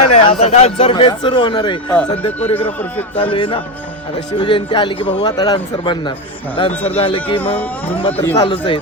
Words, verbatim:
आता dancer base सुरू होणार आहे. सध्या कोरिओग्राफर फिक्स चालू आहे ना. आता शिवजयंती आली की भाऊ आता डान्सर बनणार. डान्सर झालं की मग झुंबा तर चालूच आहे.